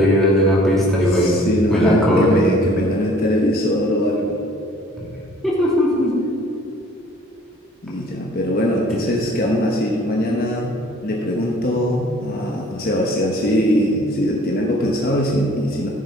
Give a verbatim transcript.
Devi vedere la pista di quel, sì, quella cosa. Che, che vedo nel televisore, guarda. Pero bueno, entonces quedamos así. Mañana le pregunto a Sebastián si, si tiene algo pensado y si, y si no.